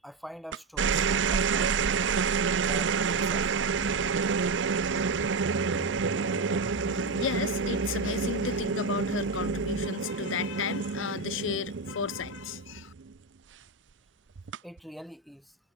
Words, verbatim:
I find our stories Yes, it's amazing to think about her contributions to that time, uh, the sheer foresights. it really is.